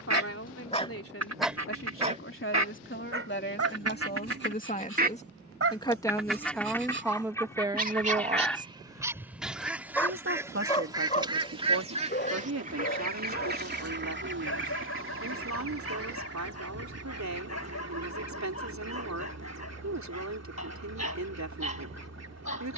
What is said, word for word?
upon my own inclination, I should shake or shatter this pillar of letters and vessels for the sciences, and cut down this towering palm of the fair and liberal arts. He was not flustered by what was before him, for he had been shattering people for eleven years, and as long as there was five dollars per day, and his expenses in the work, he was willing to continue indefinitely.